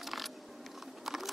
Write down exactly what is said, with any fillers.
(no speech)